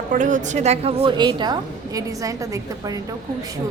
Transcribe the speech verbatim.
তারপরে হচ্ছে দেখাবো এইটা, এই ডিজাইনটা দেখতে পারি, এটাও খুব সুন্দর।